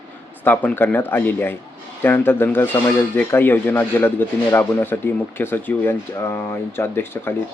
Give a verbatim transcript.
स्थापन करण्यात आलेली आहे. त्यानंतर धनगर समाजाच्या जे काही योजना जलद गतीने राबवण्यासाठी मुख्य सचिव यांच्या यांच्या अध्यक्षतेखाली